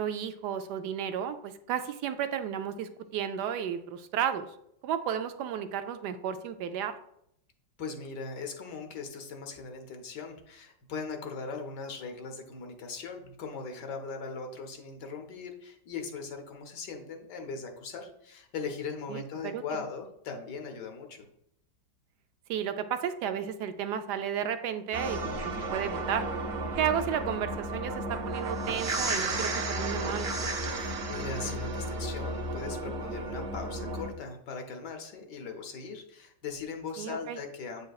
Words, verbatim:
hijos o dinero, pues casi siempre terminamos discutiendo y frustrados. ¿Cómo podemos comunicarnos mejor sin pelear? Pues mira, es común que estos temas generen tensión. Pueden acordar algunas reglas de comunicación, como dejar hablar al otro sin interrumpir y expresar cómo se sienten en vez de acusar. Elegir el Sí, momento súper útil. adecuado también ayuda mucho. Sí, lo que pasa es que a veces el tema sale de repente y pues no se puede evitar. ¿Qué hago si la conversación ya se está poniendo tensa y no quiero que termine mal? Mira, si notas tensión, puedes proponer una pausa corta para calmarse y luego seguir. Decir en voz Sí, ok. alta que